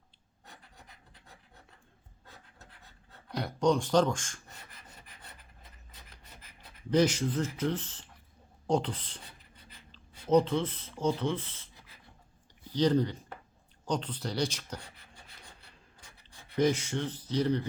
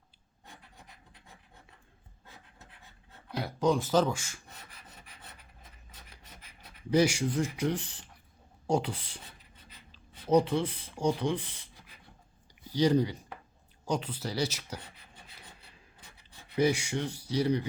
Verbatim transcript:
Evet, bonuslar boş. beş yüz, üç yüz, otuz. otuz, otuz, yirmi bin. otuz T L çıktı. beş yüz yirmi bin.